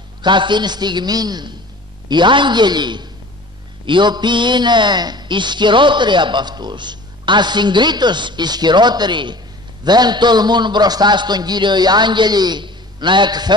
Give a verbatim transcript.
Κάθην στιγμήν οι άγγελοι, οι οποίοι είναι ισχυρότεροι από αυτούς, ασυγκρίτως ισχυρότεροι, δεν τολμούν μπροστά στον Κύριο οι άγγελοι να εκφέρουν